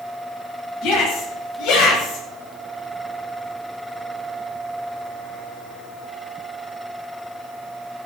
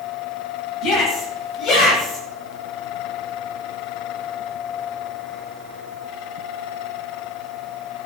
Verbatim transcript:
Yes! Yes!